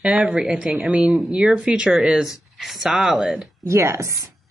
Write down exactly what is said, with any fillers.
everything. I mean, your future is solid. Yes.